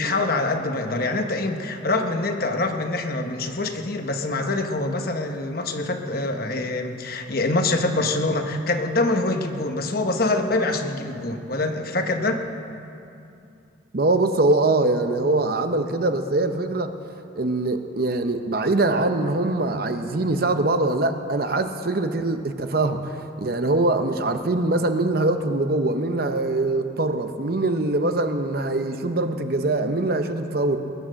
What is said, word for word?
بيحاول على قد ما يقدر، يعني انت ايه رغم ان انت رغم ان احنا ما بنشوفوش كتير، بس مع ذلك هو مثلا الماتش اللي فات آه الماتش اللي فات برشلونه كان قدامه ان هو يجيب جول، بس هو بصها لمبابي عشان يجيب الجول، ولا فاكر ده؟ ما هو بص هو اه يعني هو عمل كده، بس هي الفكره ان يعني بعيدا عن ان هم عايزين يساعدوا بعض ولا لا، انا حاسس فكره التفاهم. يعني هو مش عارفين مثلا مين اللي هيقطم لجوه، مين اللي هيتطرف، مين اللي مثلا هيشوط ضربه الجزاء، مين اللي هيشوط الفاول.